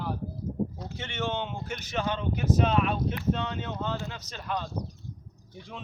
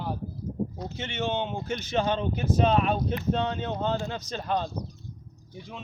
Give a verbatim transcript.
وكل يوم وكل شهر وكل ساعة وكل ثانية وهذا نفس الحال. يجون